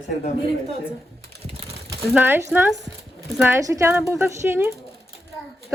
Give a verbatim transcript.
Мірі, хто це? Знаєш нас? Знаєш життя на Полтавщині?